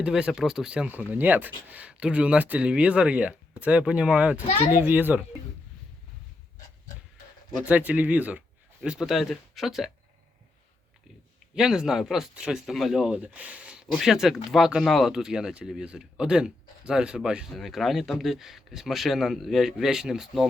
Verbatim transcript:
Дивися просто в стінку. Ну ні, тут же у нас телевізор є. Це я розумію, це телевізор. Оце телевізор. Ви спитаєте, що це? Я не знаю, просто щось намальоване. Взагалі це два канали тут є на телевізорі. Один, зараз ви бачите на екрані, там де якась машина вічним сном